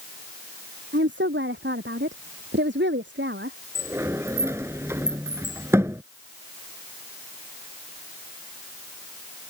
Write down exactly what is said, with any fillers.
I am so glad I thought about it, but it was really Estrella.